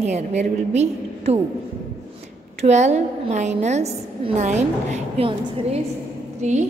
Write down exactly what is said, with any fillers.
here, where will be two. twelve minus nine, your answer is three.